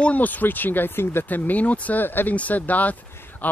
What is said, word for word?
almost reaching, I think, the ten minutes. Uh, having said that,